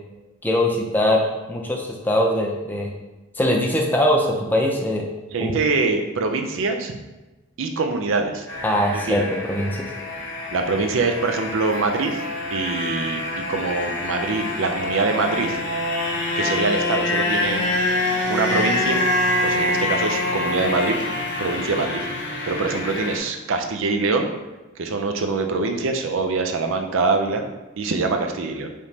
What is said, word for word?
quiero visitar muchos estados de, de- ¿se les dice estados a tu país? Eh, Se u- dice provincias y comunidades. ah, Es cierto, decir, provincias. la provincia es, por ejemplo, Madrid y, y como Madrid, la Comunidad de Madrid, que sería el estado, solo tiene una provincia, pues en este caso es Comunidad de Madrid, provincia de Madrid. Pero, por ejemplo, tienes Castilla y León, que son ocho o nueve provincias, Obia, Salamanca, Ávila, y se llama Castilla y León.